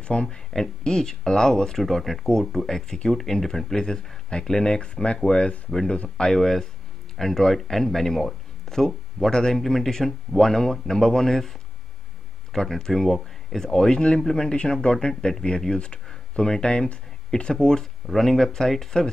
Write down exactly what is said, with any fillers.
platform, and each allow us to .dot net Core to execute in different places like Linux, macOS, Windows, iOS, Android, and many more. So what are the implementation? One number, number one is .dot net Framework is original implementation of .dot net that we have used so many times. It supports running website services.